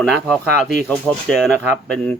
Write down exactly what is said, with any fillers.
นะคร่าวๆที่เขาพบเจอนะครับเป็น